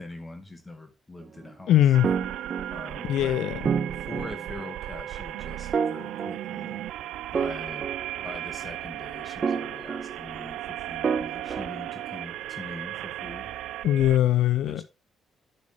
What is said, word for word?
anyone. She's never lived in a house. Mm. Um, Yeah. Before a feral cat, she would just very quickly, by, by the second day, she was already asking me for food. Like she needed to come to me for food. Yeah, yeah.